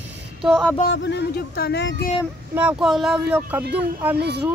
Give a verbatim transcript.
तो अब आपने मुझे बताना है कि मैं आपको अगला व्लॉग कब दूँ। आपने ज़रूर